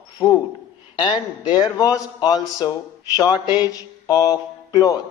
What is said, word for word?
food, and there was also shortage of clothes.